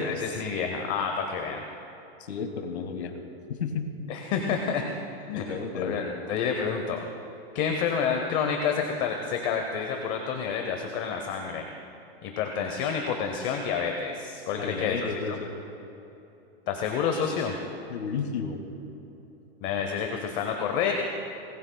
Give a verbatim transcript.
Esa es mi vieja. Ah, para que vean. Sí, es, pero no es vieja. Entonces yo le pregunto, ¿qué enfermedad crónica se, se caracteriza por altos niveles de azúcar en la sangre? Hipertensión, hipotensión, diabetes. ¿Cuál cree que es eso? ¿Estás seguro, socio? Segurísimo. Debe decirle que usted está en lo correcto.